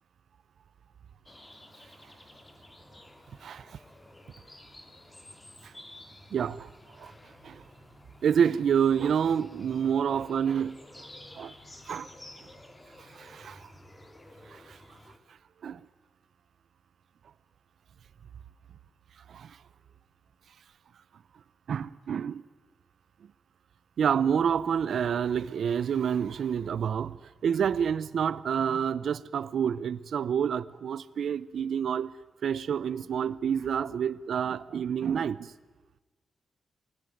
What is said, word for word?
Yeah. Is it you? You know, more often. Yeah, more often, uh, like as you mentioned it above, exactly, and it's not uh, just a food; it's a whole atmosphere. Eating all fresh in small pizzas with uh, evening nights.